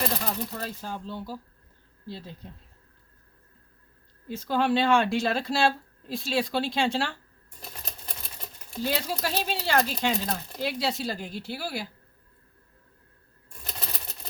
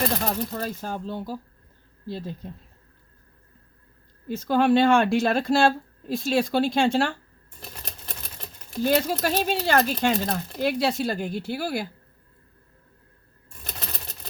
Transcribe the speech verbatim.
दिखा दूँ थोड़ा हिस्सा आप लोगों को। ये देखें, इसको हमने हाथ ढीला रखना है। अब इस लेस को नहीं खींचना, लेस को कहीं भी नहीं जाके खींचना, एक जैसी लगेगी। ठीक हो गया।